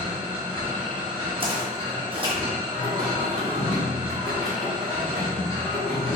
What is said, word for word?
(no speech)